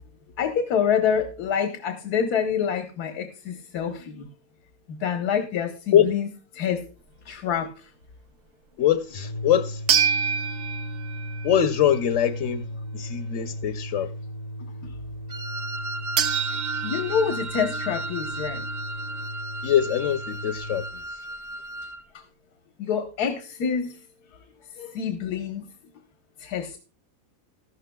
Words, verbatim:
I think I'd rather like accidentally like my ex's selfie than like their siblings test trap. What what what is wrong in liking the siblings text trap? You know what a test trap is, right? Yes, I know what the text trap is. Your ex's siblings test